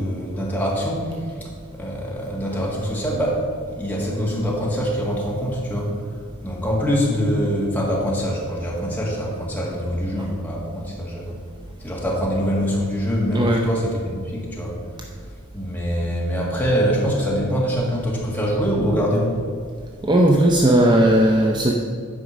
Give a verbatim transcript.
d'interaction, euh, d'interaction sociale, bah, il y a cette notion d'apprentissage qui rentre en compte, tu vois. Donc en plus de... Enfin d'apprentissage, quand je dis apprentissage, c'est apprentissage au niveau du jeu, pas apprentissage. C'est genre t'apprends des nouvelles notions du jeu, même ouais. pour toi ça peut être bénéfique, tu vois. Mais, mais après, je pense que ça dépend de chacun. Toi tu préfères jouer ou regarder? Oh, en vrai ça... ça...